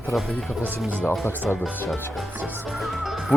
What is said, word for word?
Taraftaki kafesimizde Ataksar'da ticaret çıkartacağız.